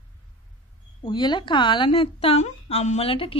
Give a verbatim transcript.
උයලා කාලා නැත්තම් අම්මලට